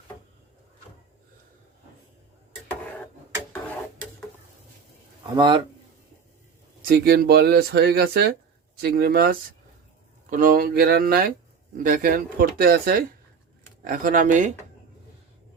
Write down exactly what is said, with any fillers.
আমার চিকেন বয়লেস হয়ে গেছে। চিংড়ি মাছ কোনো গ্রান নাই, দেখেন ফুটতে আছে। এখন আমি